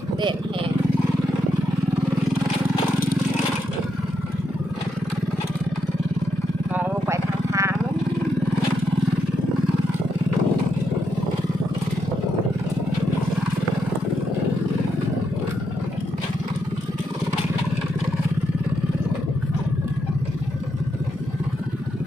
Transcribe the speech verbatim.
แดดแห้งมองลงไปทางทาง